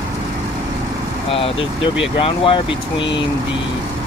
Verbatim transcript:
Uh, there, there'll be a ground wire between the